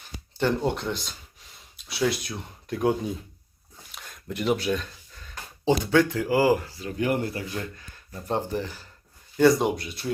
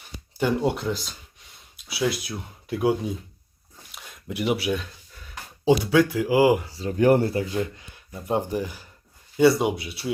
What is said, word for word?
ten okres sześciu tygodni będzie dobrze odbyty, o, zrobiony, także naprawdę jest dobrze. Czuję